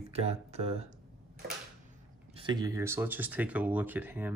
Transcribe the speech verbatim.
We've got the figure here, so let's just take a look at him.